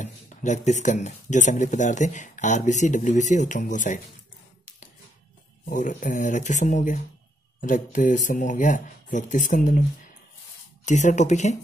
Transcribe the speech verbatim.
रक्तस्कंद जो संगठित पदार्थ है आरबीसी, डब्ल्यूबीसी और थ्रोम्बोसाइट। और रक्त समूह हो गया, रक्त समूह हो गया रक्तस्कंद में। तीसरा टॉपिक है